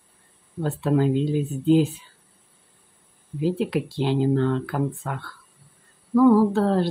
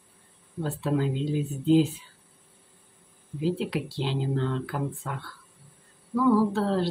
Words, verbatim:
восстановились здесь. Видите, какие они на концах. Ну, ну даже